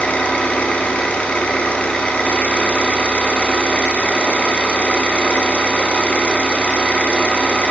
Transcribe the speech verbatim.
(no speech)